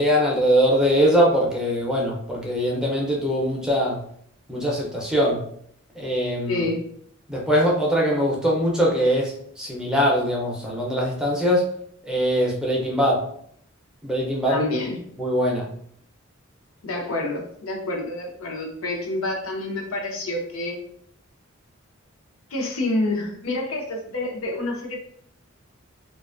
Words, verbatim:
alrededor de ella porque, bueno, porque evidentemente tuvo mucha, mucha aceptación. Eh, Sí, Después otra que me gustó mucho que es similar, digamos, salvando las distancias, es Breaking Bad. Breaking Bad muy, también. muy buena. De acuerdo, de acuerdo, de acuerdo. Breaking Bad también me pareció que, que sin, mira que esta es de, de una serie